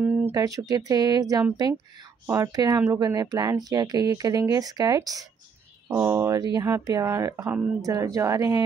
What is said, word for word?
कर चुके थे जंपिंग, और फिर हम लोगों ने प्लान किया कि ये करेंगे स्काइट्स। और यहाँ पे और हम ज़रा जा रहे हैं